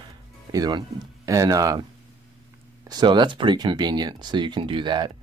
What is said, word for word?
either one. And uh, so that's pretty convenient, so you can do that.